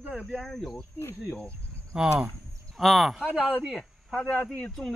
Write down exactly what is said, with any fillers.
这边有地是有，啊啊，他家的地，他家地种。